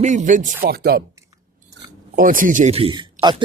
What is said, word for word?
Me, Vince fucked up on T J P. I think